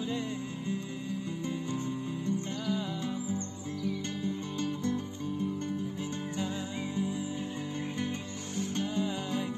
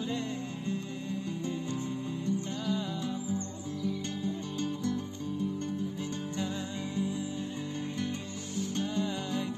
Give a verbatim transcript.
(no speech)